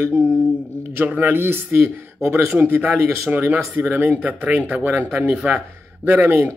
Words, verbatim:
giornalisti o presunti tali che sono rimasti veramente a trenta quaranta anni fa, veramente